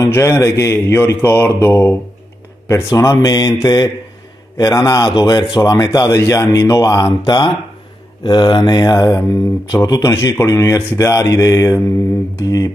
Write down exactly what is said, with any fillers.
Un genere che io ricordo personalmente era nato verso la metà degli anni novanta, eh, nei, eh, soprattutto nei circoli universitari de, di